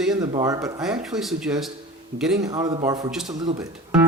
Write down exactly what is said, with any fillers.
in the bar, but I actually suggest getting out of the bar for just a little bit.